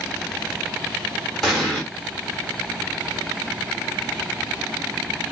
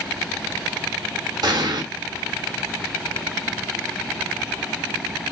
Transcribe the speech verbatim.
(no speech)